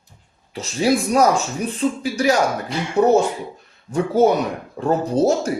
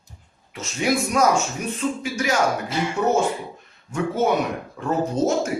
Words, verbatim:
Тож він знав, що він субпідрядник, він просто виконує роботи